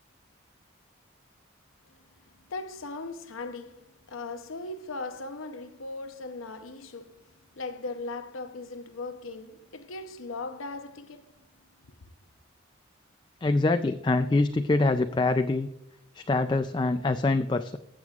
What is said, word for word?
That sounds handy. Uh, so, if uh, someone reports an uh, issue, like their laptop isn't working, it gets logged as a ticket. Exactly, and each ticket has a priority, status, and assigned person.